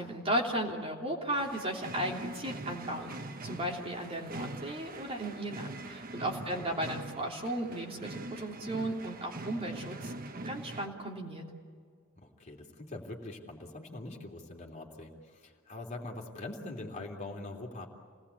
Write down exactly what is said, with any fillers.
in Deutschland und Europa, die solche Algen gezielt anbauen, zum Beispiel an der Nordsee oder in Irland. Und oft werden dabei dann Forschung, Lebensmittelproduktion und auch Umweltschutz ganz spannend kombiniert. Okay, das klingt ja wirklich spannend. Das habe ich noch nicht gewusst in der Nordsee. Aber sag mal, was bremst denn den Algenbau in Europa?